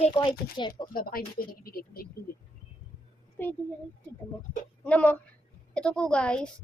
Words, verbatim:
Kaya ko ay teacher po. Baka hindi pwedeng ibigay kung na-ibigay. Pwede yan. Tignan mo. Tignan mo. Ito po guys.